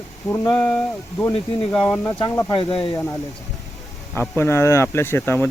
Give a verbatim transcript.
पूर्ण दोन्ही तिन्ही गावांना चांगला फायदा आहे या नाल्याचा. आपण आपल्या शेतामध्ये